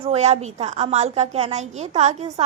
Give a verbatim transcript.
रोया भी था। अमाल का कहना ये था कि